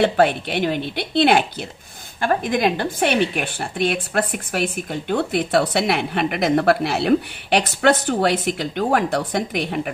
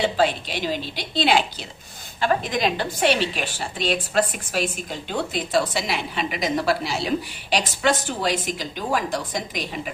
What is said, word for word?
എളുപ്പമായിരിക്കും അതിന് വേണ്ടിയിട്ട് ഇങ്ങനെ ആക്കിയത്. അപ്പം ഇത് രണ്ടും same ഇക്വേഷനാണ്. Three X plus six Y equal to three thousand nine hundred എന്ന് പറഞ്ഞാലും X plus two Y equal to one thousand three hundred